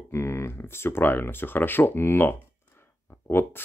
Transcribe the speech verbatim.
все правильно, все хорошо, но вот